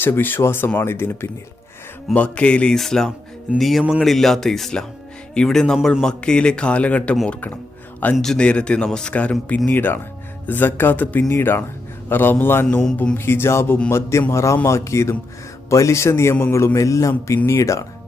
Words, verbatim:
വിശ്വാസമാണ് ഇതിന് പിന്നിൽ. മക്കയിലെ ഇസ്ലാം നിയമങ്ങളില്ലാത്ത ഇസ്ലാം. ഇവിടെ നമ്മൾ മക്കയിലെ കാലഘട്ടം ഓർക്കണം. അഞ്ചു നേരത്തെ നമസ്കാരം പിന്നീടാണ്, സക്കാത്ത് പിന്നീടാണ്, റമളാൻ നോമ്പും ഹിജാബും മദ്യം ഹറാമാക്കിയതും പലിശ നിയമങ്ങളും എല്ലാം പിന്നീടാണ്.